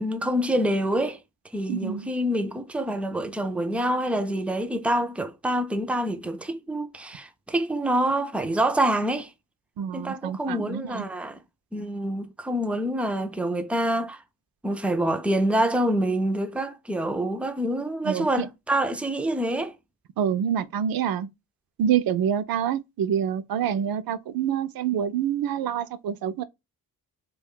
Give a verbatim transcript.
Ừm, không chia đều ấy, thì nhiều Ừm. khi mình cũng chưa phải là vợ chồng của nhau hay là gì đấy, thì tao, kiểu, tao tính tao thì, kiểu, thích thích nó phải rõ ràng ấy, Ờ, nên tao cũng sòng không phẳng muốn á hả? là ừm, không muốn là, kiểu, người ta, ừm, phải bỏ tiền ra cho mình rồi các kiểu, các thứ. Nói chung Ừ, là tao lại suy nghĩ như thế. ừ nhưng mà tao nghĩ là như kiểu người yêu tao ấy thì, ờ, có vẻ người yêu tao cũng, ơ, sẽ muốn, ơ, lo cho cuộc sống của